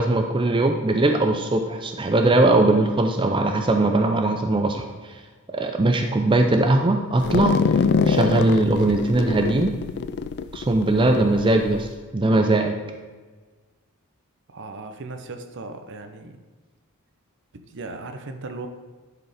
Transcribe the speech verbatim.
لازم كل يوم بالليل او الصبح، الصبح بدري أوي او بالليل خالص او على حسب ما بنام على حسب ما بصحى. آه، ماشي كوباية القهوة اطلع شغل الاغنيتين الهادين، اقسم بالله ده مزاج، بس ده مزاج. آه في ناس يا اسطى يعني بت- يعني عارف انت اللي هو